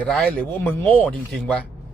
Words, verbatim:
ร้ายหรือว่ามึงโง่จริงๆวะ